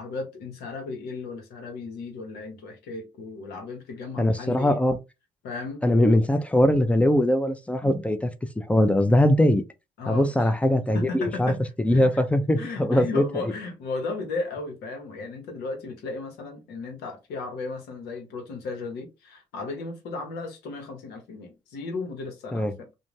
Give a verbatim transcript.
العربيات انسعارها بيقل والّا سعرها بيزيد والّا أنتم إيه حكايتكم والعربيات بتتجمّع أنا الصراحة محلي آه، فاهم؟ أنا من من ساعة حوار الغِلِو ده وأنا الصراحة بقيت أفكِس للحوار ده، أصل هاتضايق، آه. هابُص على حاجة هتعجبني مش هاعرف أشتريها ف طَب أيوه لازمتها م إيه؟ الموضوع بيضايق أوي فاهم، يعني أنت دلوقتي بتلاقي مثلًا إن أنت في عربية مثلًا زي الproton Surger دي، العربية دي المفروض عاملة ستمية وخمسين ألف جنيه، زيرو موديل السنة تمام. حرفيًا،